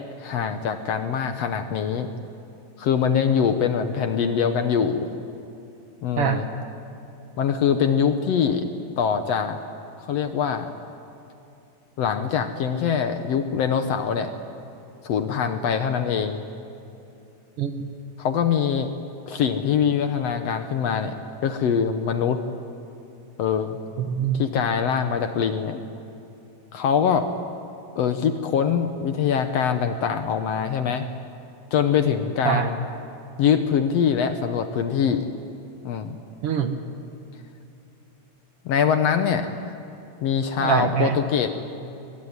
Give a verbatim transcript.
ห่างจากกันมากขนาดนี้คือมันยังอยู่เป็นเหมือนแผ่นดินเดียวกันอยู่อืมมันคือเป็นยุคที่ต่อจากเขาเรียกว่าหลังจากเพียงแค่ยุคไดโนเสาร์เนี่ยสูญพันธุ์ไปเท่านั้นเองเขาก็มีสิ่งที่วิวัฒนาการขึ้นมาเนี่ยก็คือมนุษย์เออที่กลายร่างมาจากลิงเนี่ยเขาก็เออคิดค้นวิทยาการต่างๆออกมาใช่ไหมจนไปถึงการยึดพื้นที่และสำรวจพื้นที่อืมอืมในวันนั้นเนี่ยมีชาวโปรตุเกส